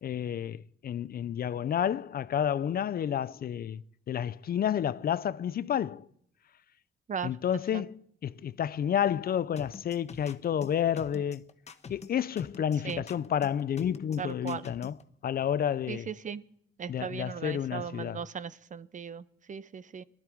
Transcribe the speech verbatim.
eh, en, en diagonal a cada una de las, eh, de las esquinas de la plaza principal. Claro. Entonces est está genial y todo con acequia y todo verde. Eso es planificación, sí, para mí, de mi punto Tal de cual. vista, ¿no? A la hora de, sí, sí, sí. Está de, bien de hacer organizado una ciudad. Mendoza en ese sentido. Sí, sí, sí.